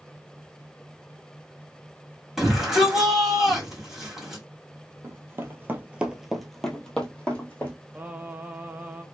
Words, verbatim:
Javon!